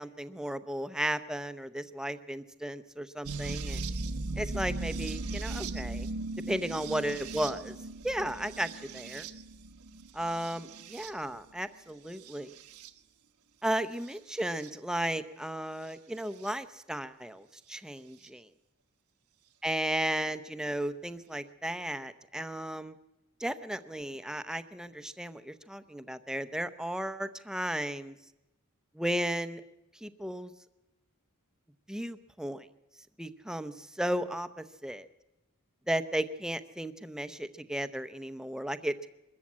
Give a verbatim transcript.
something horrible happen or this life instance or something, and it's like maybe, you know, okay, depending on what it was. Yeah, I got you there. Um, yeah, absolutely. Uh, you mentioned like, uh, you know, lifestyles changing and, you know, things like that. Um, definitely, I, I can understand what you're talking about there. There are times when people's viewpoints become so opposite that they can't seem to mesh it together anymore. Like it